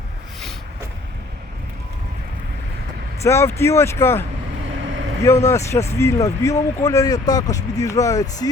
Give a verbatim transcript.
Ця автівочка є у нас зараз вільна в білому кольорі, також під'їжджають ці.